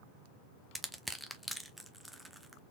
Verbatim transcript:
(no speech)